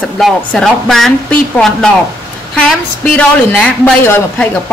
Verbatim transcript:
ดอกสระบานปีปอนดอกแฮมสปิโรลินะใบอ่อยมาเพย์กับ